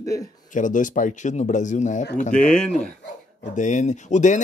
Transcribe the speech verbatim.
Que era dois partidos no Brasil na época. O D N. Né? O D N. O D N